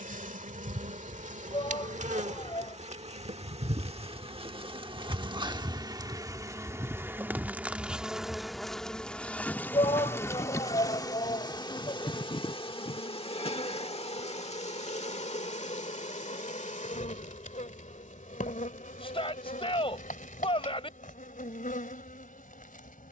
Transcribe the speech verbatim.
Stand still! Well, then...